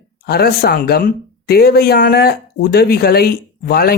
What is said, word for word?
அரசாங்கம் தேவையான உதவிகளை வழங்கி